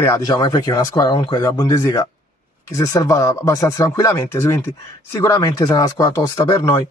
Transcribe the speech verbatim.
diciamo, perché è una squadra comunque della Bundesliga che si è salvata abbastanza tranquillamente, quindi sicuramente sarà una squadra tosta per noi.